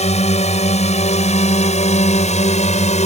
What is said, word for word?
(no speech)